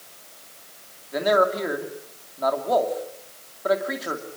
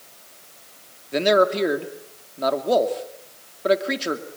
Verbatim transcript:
Then there appeared not a wolf, but a creature